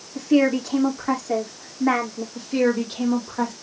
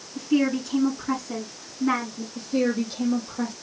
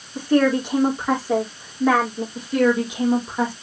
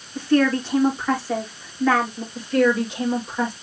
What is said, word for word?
The fear became oppressive, maddening. The fear became oppressive.